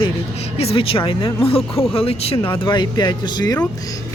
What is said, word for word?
І звичайне молоко Галичина два і п'ять жиру